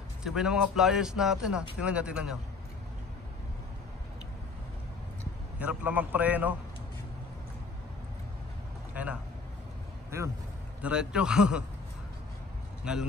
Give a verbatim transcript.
Siyempre ng mga flyers natin ha. Tingnan nyo, tingnan nyo. Hirap lang magpreno. Ayan na. Ayun, diretso. Ngal